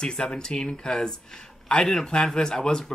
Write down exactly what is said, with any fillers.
seventeen because I didn't plan for this. I wasn't